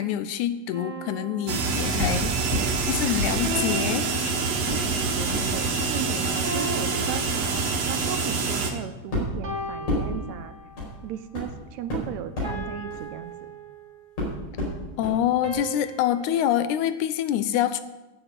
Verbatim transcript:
没有去读，可能你还不是很了解。business 全部都有掺在一起这样子。哦，就是哦，对哦，因为毕竟你是要出